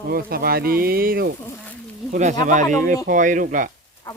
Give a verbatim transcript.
โอ้สบายดีลูกคุณสบายดีเอ้ยพลอยลูกล่ะ